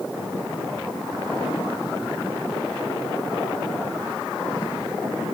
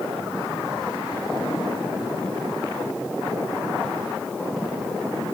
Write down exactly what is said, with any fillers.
(no speech)